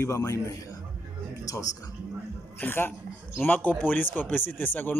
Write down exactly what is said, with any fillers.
Iba Maimela Tosca. Nka nguma ko police ko pesite sa